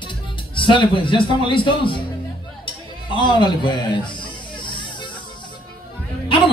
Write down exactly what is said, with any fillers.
Sale pues, ¿ya estamos listos? Órale pues.